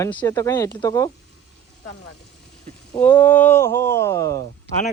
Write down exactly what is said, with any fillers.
બનશે તો કઈ એટલું તો કહું. ઓહો આના